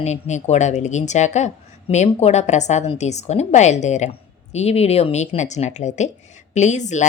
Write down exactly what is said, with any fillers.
అన్నింటినీ కూడా వెలిగించాక మేము కూడా ప్రసాదం తీసుకొని బయలుదేరాం. ఈ వీడియో మీకు నచ్చినట్లయితే ప్లీజ్ లైక్